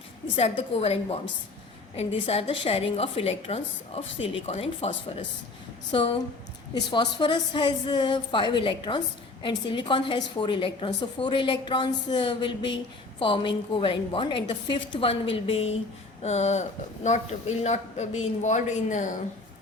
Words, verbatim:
These are the covalent bonds, and these are the sharing of electrons of silicon and phosphorus. So this phosphorus has uh, five electrons and silicon has four electrons. So four electrons uh, will be forming covalent bond, and the fifth one will be uh, not will not be involved in uh,